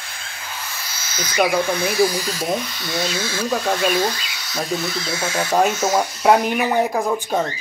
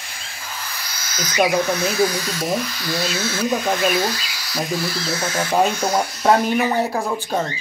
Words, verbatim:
Esse casal também deu muito bom, né? Nunca acasalou, mas deu muito bom para tratar. Então, para mim, não é casal descarte.